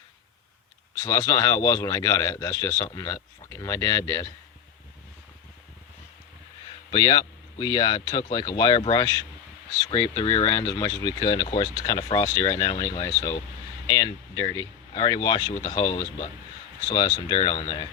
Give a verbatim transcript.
So that's not how it was when I got it. That's just something that fucking my dad did. But yeah, we uh, took like a wire brush, scraped the rear end as much as we could. And of course, it's kind of frosty right now anyway, so, and dirty. I already washed it with the hose, but still has some dirt on there.